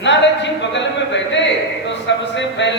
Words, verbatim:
नारद जी बगल में बैठे तो सबसे पहले